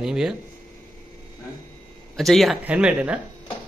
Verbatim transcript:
नहीं भैया? अच्छा ये हैंडमेड है ना?